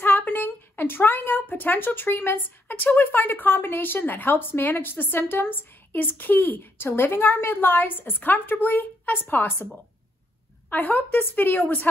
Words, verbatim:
happening and trying out potential treatments until we find a combination that helps manage the symptoms is key to living our midlives as comfortably as possible. I hope this video was helpful.